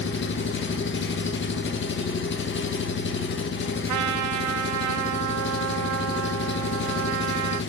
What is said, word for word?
(no speech)